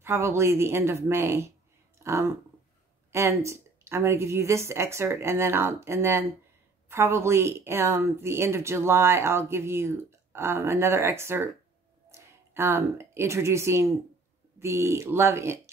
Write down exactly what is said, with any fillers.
probably the end of May. Um, and I'm going to give you this excerpt, and then I'll, and then probably um, the end of July, I'll give you um, another excerpt um, introducing the love